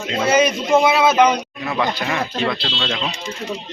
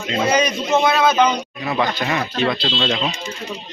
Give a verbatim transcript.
বাচ্চা, হ্যাঁ কি বাচ্চা তোমরা দেখো।